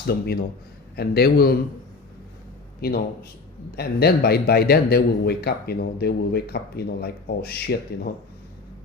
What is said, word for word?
them, you know, and they will, you know, and then by by then they will wake up, you know, they will wake up, you know, like, oh shit, you know,